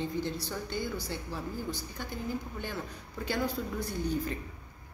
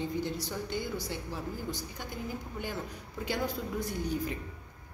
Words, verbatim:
Em vida de solteiro, sai com amigos, e cá tem nenhum problema, porque é nosso produzir livre.